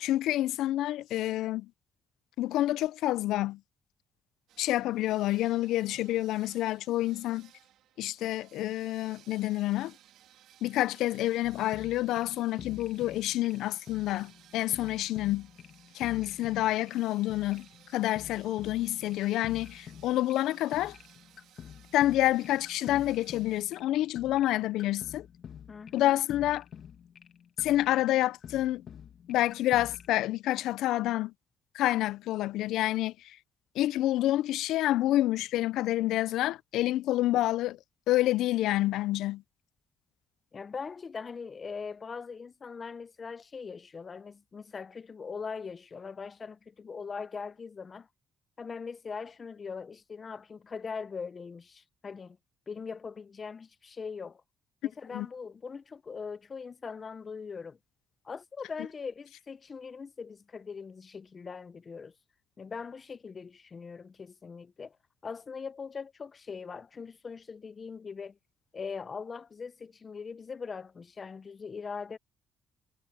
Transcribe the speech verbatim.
Çünkü insanlar e, bu konuda çok fazla şey yapabiliyorlar, yanılgıya düşebiliyorlar. Mesela çoğu insan işte e, ne denir ona? Birkaç kez evlenip ayrılıyor. Daha sonraki bulduğu eşinin aslında en son eşinin kendisine daha yakın olduğunu, kadersel olduğunu hissediyor. Yani onu bulana kadar sen diğer birkaç kişiden de geçebilirsin. Onu hiç bulamayabilirsin. Bu da aslında senin arada yaptığın belki biraz birkaç hatadan kaynaklı olabilir. Yani ilk bulduğun kişi ha, buymuş benim kaderimde yazılan. Elin kolun bağlı. Öyle değil yani bence. Ya bence de hani e, bazı insanlar mesela şey yaşıyorlar. Mes- mesela kötü bir olay yaşıyorlar. Başlarına kötü bir olay geldiği zaman hemen mesela şunu diyorlar. İşte ne yapayım, kader böyleymiş. Hani benim yapabileceğim hiçbir şey yok. Mesela ben bu bunu çok e, çoğu insandan duyuyorum. Aslında bence biz seçimlerimizle biz kaderimizi şekillendiriyoruz. Yani ben bu şekilde düşünüyorum kesinlikle. Aslında yapılacak çok şey var. Çünkü sonuçta dediğim gibi e, Allah bize seçimleri bize bırakmış. Yani cüz-i irade